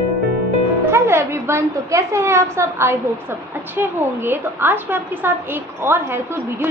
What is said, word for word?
Hello everyone, तो कैसे हैं आप सब। आई होप सब अच्छे होंगे। तो आज मैं आपके साथ एक और हेल्पफुल वीडियो